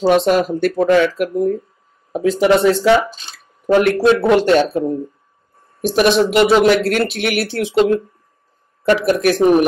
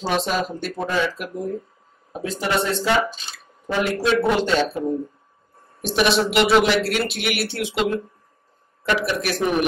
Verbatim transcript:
थोड़ा सा हल्दी पाउडर ऐड कर दूंगी। अब इस तरह से इसका थोड़ा लिक्विड घोल तैयार करूंगी। इस तरह से जो जो मैं ग्रीन चिली ली थी उसको भी कट करके इसमें मिला